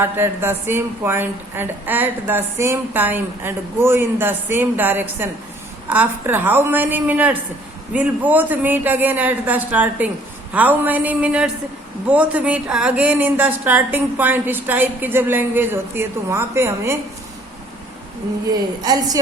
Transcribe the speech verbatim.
at the same point and at the same time and go in the same direction. After how many minutes will both meet again at the starting? How many minutes both meet again in the starting point? इस type की जब language होती है तो वहाँ पे हमें ये एलसीएम